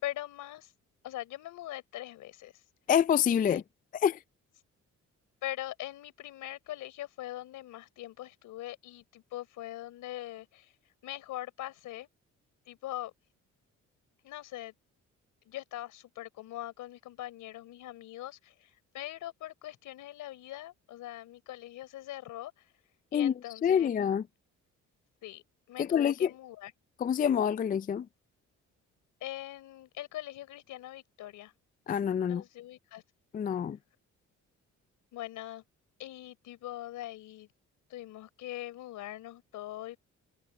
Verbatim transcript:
pero más, o sea, yo me mudé tres veces, Es posible. pero en mi primer colegio fue donde más tiempo estuve y tipo fue donde mejor pasé, tipo, no sé, yo estaba súper cómoda con mis compañeros, mis amigos, pero por cuestiones de la vida, o sea, mi colegio se cerró y ¿En entonces serio? sí, me ¿Qué tuve que colegio? mudar ¿Cómo se llamaba el colegio? en el Colegio Cristiano Victoria. Ah, no, no, No no. sé si ubicas. No. Bueno, y tipo de ahí tuvimos que mudarnos todo